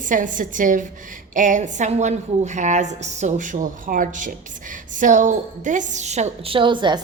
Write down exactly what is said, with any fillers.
sensitive and someone who has social hardships. So this show, shows us